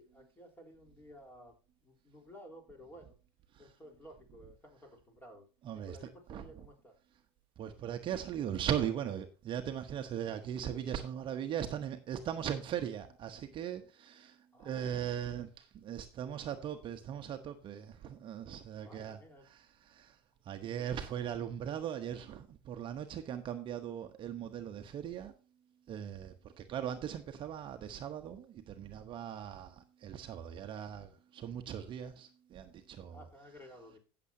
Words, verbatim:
Aquí ha salido un día nublado, pero bueno, eso es lógico, estamos acostumbrados. Hombre, está... ¿Por Sevilla cómo está? Pues por aquí ha salido el sol y bueno, ya te imaginas que aquí Sevilla es una maravilla, están en, estamos en feria, así que eh, estamos a tope, estamos a tope. O sea que a, ayer fue el alumbrado, ayer por la noche que han cambiado el modelo de feria, eh, porque claro, antes empezaba de sábado y terminaba el sábado y ahora son muchos días y han dicho... Ah, se han agregado.